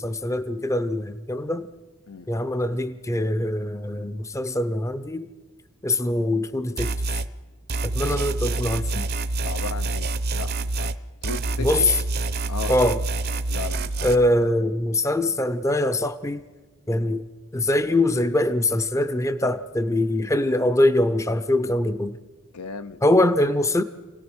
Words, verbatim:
المسلسلات وكده الجامدة. مم. يا عم أنا أديك آه، مسلسل من عندي اسمه ترو ديتكتيف، أتمنى إن أنت تكون عارفه. ده عبارة عن ايه؟ لا. بص، اه. آه لا لا. آه، المسلسل ده يا صاحبي يعني زيه زي باقي المسلسلات اللي هي بتاعت بيحل قضية ومش عارف إيه والكلام ده كله. جامد. هو المسلسل